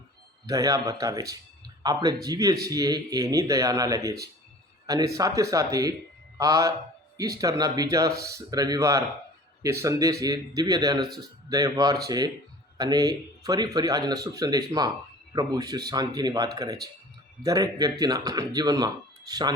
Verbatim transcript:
દયા બતાવે છે. આપણે જીવીએ છીએ એની દયાના લીધે છે. અને સાથે સાથે આ ઈસ્ટરના બીજા રવિવાર એ સંદેશ એ દિવ્ય દયાનો તહેવાર છે. અને ફરી ફરી આજના શુભ સંદેશમાં પ્રભુ ઈસુ શાંતિની વાત કરે છે. દરેક વ્યક્તિના જીવનમાં શાંતિ